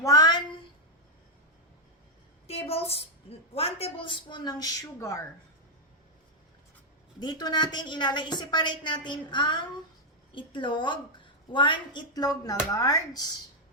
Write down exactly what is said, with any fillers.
one tablespoon, one tablespoon ng sugar. Dito natin ilalagay, i-separate natin ang itlog. One itlog na large.